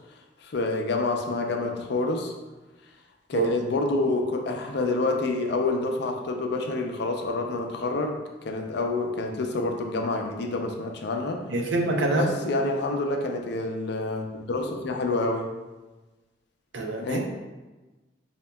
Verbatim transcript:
في جامعة اسمها جامعة حورس. كانت برضو ك- احنا دلوقتي أول دفعة في طب بشري اللي خلاص قربنا نتخرج. كانت أول كانت لسه برضو الجامعة جديدة ما سمعتش عنها. هي فين مكانها؟ بس يعني الحمد لله كانت ال- الدراسة فيها حلوة أوي. تمام. إيه؟